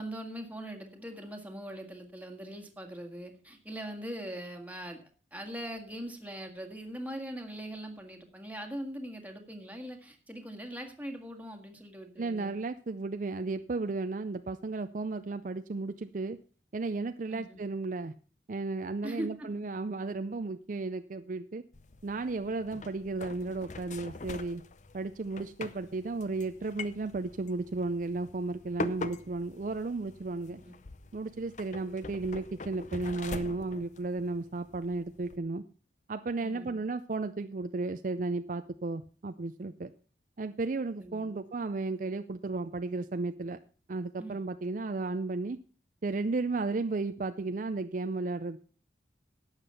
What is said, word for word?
வந்தோனமே phone எடுத்துட்டு திரும்ப சமூக வலைதளத்தில வந்து ரீல்ஸ் பார்க்குறது, இல்ல வந்து ம அதில கேம்ஸ் விளையாடுறது, இந்த மாதிரியான வேலைகள்லாம் பண்ணிட்டு இருப்பாங்களே, அத வந்து நீங்க தடுப்பீங்களா? இல்ல சரி கொஞ்ச நேரம் ரிலாக்ஸ் பண்ணிட்டு போகட்டும் அப்படின்னு சொல்லிட்டு இல்ல நான் விட்டுருவீங்களா? ரிலாக்ஸுக்கு விடுவேன். அது எப்ப விடுவேன்னா, இந்த பசங்கள ஹோம் ஒர்க்லாம் படிச்சு முடிச்சுட்டு, ஏன்னா எனக்கு ரிலாக்ஸ் ம்ஹ்ம். வேணும்ல. அ அதனால என்ன பண்ணுவேன், ஆமா அது ரொம்ப முக்கியம் எனக்கு அப்படின்ட்டு, நானும் எவ்வளோ தான் படிக்கிறது அவங்களோட உட்காந்து, சரி படிச்சு முடிச்சுட்டு படுத்திட்டா ஒரு எட்டரை மணிக்கெல்லாம் படிச்சு முடிச்சுருவானுங்க. எல்லாம் ஹோம் ஒர்க் எல்லாமே முடிச்சுருவானுங்க. ஓரளவு முடிச்சுருவானுங்க. ம். முடிச்சுட்டு சரி நான் போயிட்டு இனிமேல் கிச்சனில போய் நான் நுழையணும். அவங்களுக்குள்ளத நம்ம சாப்பாடுலாம் எடுத்து வைக்கணும். அப்ப நான் என்ன ம்ஹ்ம். பண்ணுவேன்னா, ஃபோன தூக்கி குடுத்துருவேன். சரி இந்தா நீ பார்த்துக்கோ அப்படின்னு சொல்லிட்டு. அ பெரியவனுக்கு ஃபோன் சரிங்க. இருக்கும். அவன் என் கையிலேயே குடுத்துருவான் படிக்கிற சமயத்தில. ம். அதுக்கப்புறம் பார்த்தீங்கன்னா, அத ஆன் பண்ணி சரி ரெண்டு பேருமே அதிலேயும் போய் பார்த்தீங்கன்னா, அந்த கேம் விளையாடுறது.